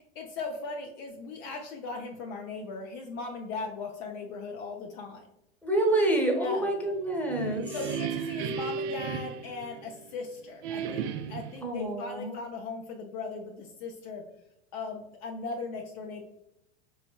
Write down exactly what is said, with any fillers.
It's so funny, is we actually got him from our neighbor. His mom and dad walks our neighborhood all the time. Really? Yeah. Oh my goodness. So we get to see his mom and dad and a sister. I think, I think they finally found a home for the brother, but the sister, um, another next door neighbor,